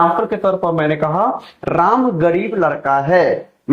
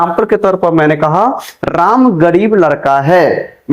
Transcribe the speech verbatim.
Example के तौर पर मैंने कहा राम गरीब लड़का है।